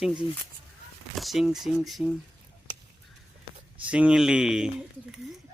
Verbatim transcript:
Sing sing. Sing sing sing. Singili.